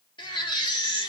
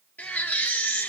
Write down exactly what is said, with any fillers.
(no speech)